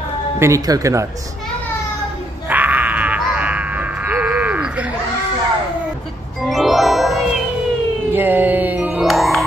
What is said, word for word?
Mini coconuts. Ah! Yay!